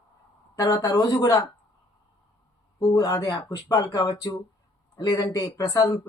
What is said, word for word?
తర్వాత రోజు కూడా పువ్వు అదే పుష్పాలు కావచ్చు, లేదంటే ప్రసాదం